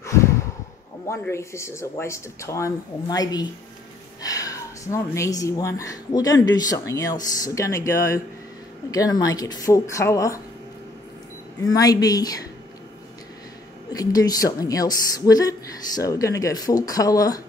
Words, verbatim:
I'm wondering if this is a waste of time, or maybe it's not an easy one. We're going to do something else. We're going to go, we're going to make it full colour. Maybe we can do something else with it. So we're going to go full colour.